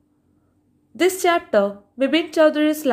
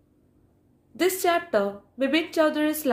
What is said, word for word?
This chapter, Bipin Chowdhury's